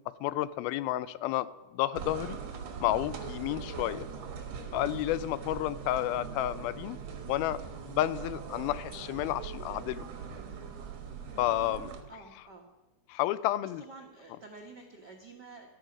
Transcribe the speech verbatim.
اتمرن تمارين معينه عشان انا ظهر ظهري معوج يمين شويه، فقال لي لازم اتمرن تمارين وانا بنزل على الناحيه الشمال عشان اعدله. ف آه، آه. حاولت بس اعمل طبعًا آه. تمارينك القديمة